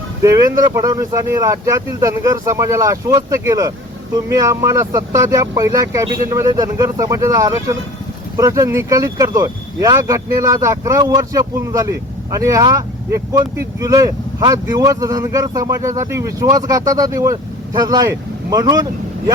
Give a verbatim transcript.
देवेंद्र फडणवीसांनी राज्यातील धनगर समाजाला आश्वस्त केलं, तुम्ही आम्हाला सत्ता द्या, पहिल्या कॅबिनेटमध्ये धनगर समाजाचं आरक्षण प्रश्न निकालित करतो. या घटनेला आज अकरा वर्ष पूर्ण झाली आणि हा एकोणतीस जुलै हा दिवस धनगर समाजासाठी विश्वासघाताचा दिवस ठरला आहे. म्हणून